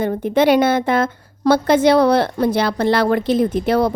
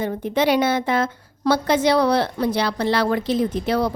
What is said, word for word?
होती. तर आहे ना आता मक्का जेव्हा म्हणजे आपण लागवड केली होती तेव्हा